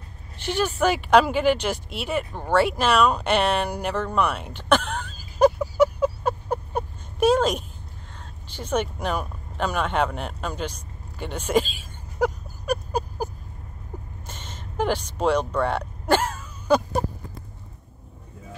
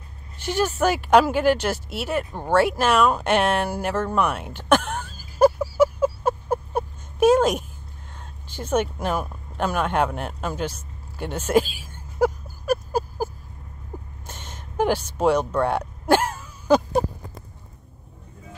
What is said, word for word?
She's just like, I'm going to just eat it right now and never mind. Bailey. She's like, no, I'm not having it. I'm just going to say. What a spoiled brat.